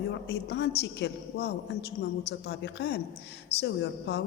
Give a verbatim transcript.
You're identical. Wow, أنتما متطابقان. So your power